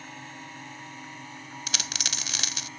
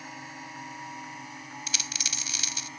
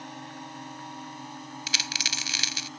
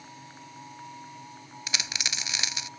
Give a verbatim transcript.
(no speech)